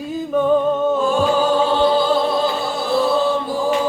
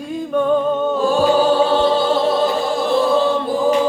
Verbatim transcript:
mo